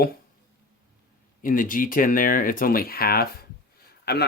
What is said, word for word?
in the G ten there. It's only half. I'm not